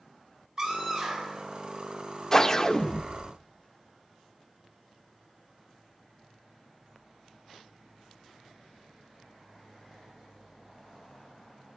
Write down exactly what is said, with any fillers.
(no speech)